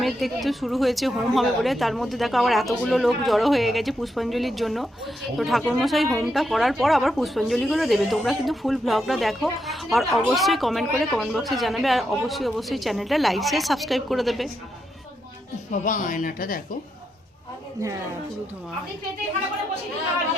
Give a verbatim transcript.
দেখতে শুরু হয়েছে হোম হবে বলে, তার মধ্যে দেখো আবার এতগুলো লোক জড়ো হয়ে গেছে পুষ্পাঞ্জলির জন্য। তো ঠাকুরমশাই হোমটা করার পর আবার পুষ্পাঞ্জলিগুলো দেবে। তোমরা কিন্তু ফুল ব্লগটা দেখো আর অবশ্যই কমেন্ট করে কমেন্ট বক্সে জানাবে, আর অবশ্যই অবশ্যই চ্যানেলটা লাইক শেয়ার সাবস্ক্রাইব করে দেবে। বাবা আয়নাটা দেখো, হ্যাঁ পুরো ধোঁয়া।